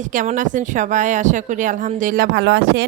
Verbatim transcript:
কেমন আছেন সবাই? আশা করি আলহামদুলিল্লাহ ভালো আছেন।